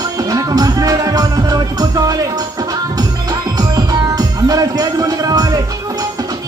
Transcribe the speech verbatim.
వెనక మంచినీళ్ళు తాగే వాళ్ళందరూ వచ్చి కూర్చోవాలి. అందరూ స్టేజ్ ముందుకు రావాలి.